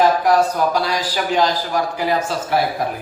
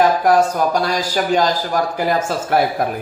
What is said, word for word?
आपका स्वप्न है शब या वर्त के लिए आप सब्सक्राइब कर लीजिए।